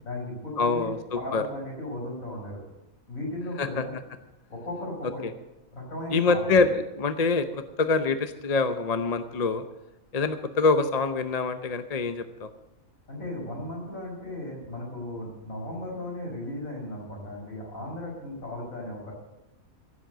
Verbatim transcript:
దానికిప్పటికి ఓహ్! Super. పాటలనేటివి వదులుతా ఉండారు. వీటిల్లో గూడా ఒక్కొక్కరు ఒక్కొక్క ఓకే. ఈ రకమైన మధ్య అంటే కొత్తగా లేటెస్ట్‌గా ఒక వన్ మంత్‌లో ఏదైనా కొత్తగా ఒక సాంగ్ విన్నావంటే గనక ఏం జెప్తావు? అంటే వన్ మంత్‌లో అంటే మనకు నవంబర్‌లోనే రిలీజ్ అయిందనుకుంటా అండి. 'ఆంధ్ర కింగ్ తాలూకా' అని ఒక